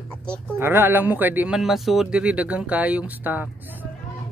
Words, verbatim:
Ara lang mo kay di man masud diri daghang kayong stocks.